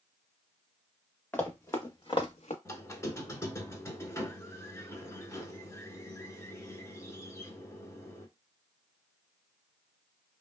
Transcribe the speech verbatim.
(no speech)